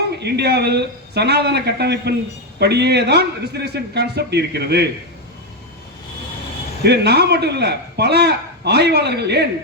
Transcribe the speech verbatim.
இந்தியாவில் சனாதன கட்டமைப்பின் படியே தான் ரிசர்வேஷன் கான்செப்ட் இருக்கிறது. இது நான் மட்டும் இல்ல, பல ஆய்வாளர்கள், ஏன்